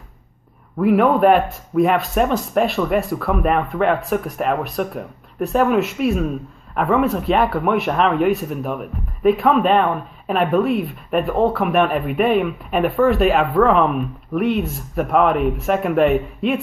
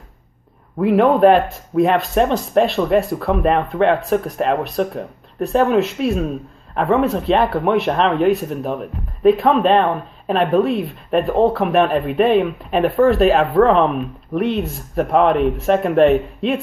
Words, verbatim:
We know that we have seven special guests who come down throughout Sukkot to our Sukkah. The seven Ushpizin, Avram, Yitzchak, Yaakov, Moshe, Aaron, Yosef, and David. They come down, and I believe that they all come down every day. And the first day, Avraham leads the party. The second day, Yitzchak.